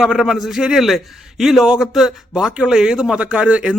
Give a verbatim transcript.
അവരുടെ മനസ്സിൽ ശരിയല്ലേ? ഈ ലോകത്ത് ബാക്കിയുള്ള ഏത് മതക്കാർ